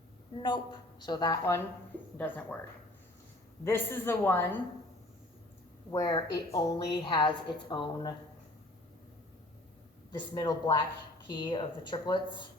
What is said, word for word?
Nope. So that one doesn't work. This is the one where it only has its own, this middle black key of the triplets.